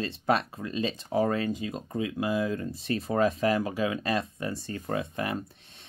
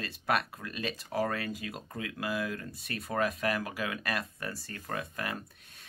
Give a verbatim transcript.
It's backlit orange. You've got group mode and C four F M. I'll go in F, then C four F M.